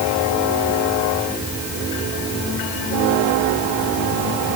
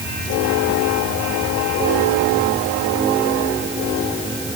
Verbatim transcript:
(no speech)